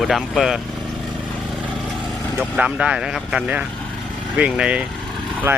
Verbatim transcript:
ดัมเปอร์ยกดัมได้นะครับคันนี้วิ่งในไร่